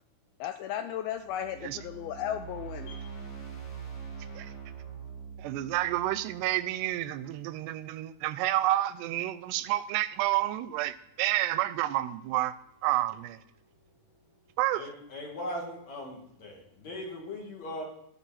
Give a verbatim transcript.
I said, I know that's right. I had to put a little elbow in it. That's exactly what she made me use. Them, them, them, them, them hell hearts and them smoked neck bones. Like, man, my grandmama, boy. Oh, man. Hey, hey, why, um, David, when you, uh,